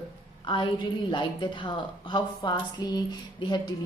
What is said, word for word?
I really like that how how fastly they have delivered